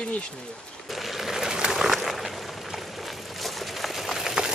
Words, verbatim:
Пшеничные.